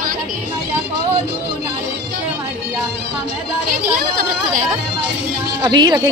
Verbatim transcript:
अभी रखें।